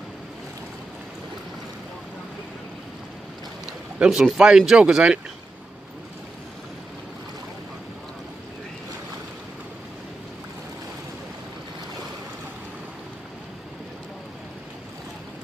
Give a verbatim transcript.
Them some fighting jokers, ain't it?